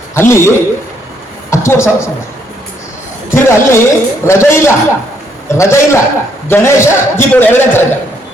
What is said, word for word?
ಅಲ್ಲಿ ಹತ್ತುವರೆ ಸಾವಿರ ಸಂಬಳ. ತಿರ್ಗಿ ಅಲ್ಲಿ ರಜೆ ಇಲ್ಲ, ರಜೆ ಇಲ್ಲ. ಗಣೇಶ ದೀಪಾವಳಿ ಎರಡನೇ ತರ